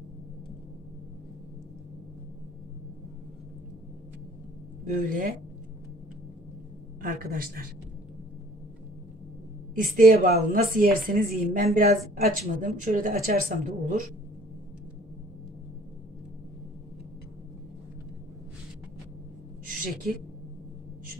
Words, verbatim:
Böyle arkadaşlar. İsteğe bağlı. Nasıl yerseniz yiyin. Ben biraz açmadım. Şöyle de açarsam da olur. Şu şekil. Şu